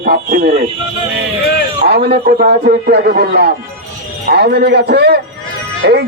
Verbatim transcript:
সাতটি মেরে আওয়ামী লীগ কোথায় আছে একটু আগে বললাম। আওয়ামী লীগ আছে এই